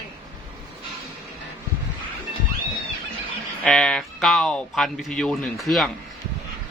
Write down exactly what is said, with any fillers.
แอร์ เก้าพัน บี ที ยู หนึ่งเครื่อง